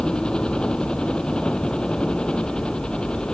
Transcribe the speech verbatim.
(no speech)